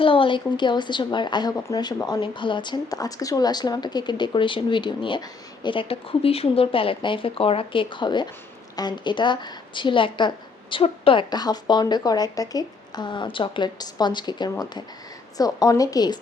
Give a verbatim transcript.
আসসালামু আলাইকুম, কি অবস্থা সবার? আই হোপ আপনারা সবাই অনেক ভালো আছেন। তো আজকে চলে আসলাম একটা কেকের ডেকোরেশন ভিডিও নিয়ে। এটা একটা খুবই সুন্দর প্যালেট নাইফে করা কেক হবে। অ্যান্ড এটা ছিল একটা ছোট্ট একটা হাফ পাউন্ডে করা একটা কেক, চকলেট স্পঞ্জ কেকের মধ্যে। সো অনেকেই